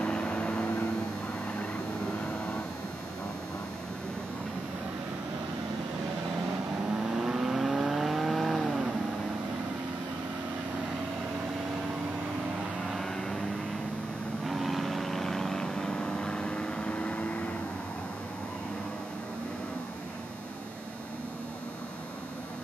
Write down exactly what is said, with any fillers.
(no speech)